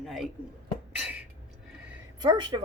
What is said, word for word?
Nathan. First of